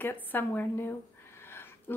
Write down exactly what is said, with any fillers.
get somewhere new.